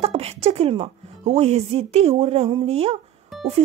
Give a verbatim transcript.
نطق بحتى كلمه. هو يهز يديه وراهم ليا وفيه